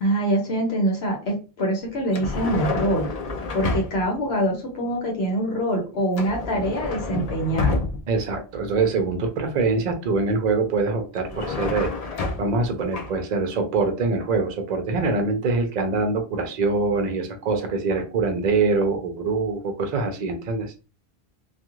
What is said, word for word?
Ah, ya estoy entendiendo. O sea, es por eso es que le dicen rol, porque cada jugador supongo que tiene un rol o una tarea a desempeñar. Exacto, eso es según tus preferencias, tú en el juego puedes optar por ser, eh, vamos a suponer, puede ser soporte en el juego. Soporte generalmente es el que anda dando curaciones y esas cosas, que si eres curandero o brujo, cosas así, ¿entiendes?